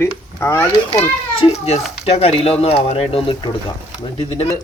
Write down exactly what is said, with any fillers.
ആദ്യം കുറച്ച് ജസ്റ്റ് ആ കരിയിലൊന്ന് ആവാനായിട്ട് ഒന്ന് ഇട്ട് കൊടുക്കാം. എന്നിട്ട് ഇതിൻ്റെ